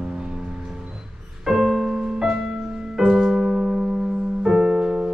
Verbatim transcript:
(no speech)